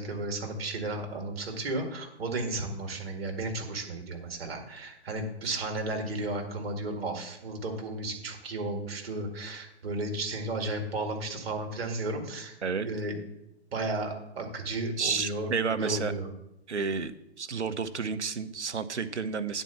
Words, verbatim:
böyle sana bir şeyler anımsatıyor. O da insanın hoşuna gidiyor. Benim çok hoşuma gidiyor mesela. Hani bu sahneler geliyor aklıma, diyorum of burada bu müzik çok iyi olmuştu. Böyle seni acayip bağlamıştı falan filan diyorum. Evet. Ee, bayağı akıcı oluyor, Şey var güzel mesela oluyor. e, Lord of the Rings'in soundtracklerinden mesela